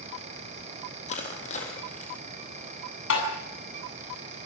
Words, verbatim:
(no speech)